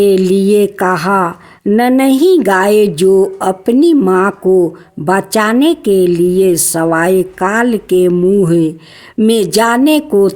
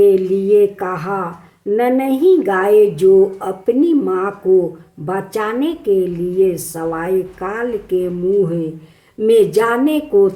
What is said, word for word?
के लिए कहा, न नहीं गाए जो अपनी माँ को बचाने के लिए सवाए काल के मुँह में जाने को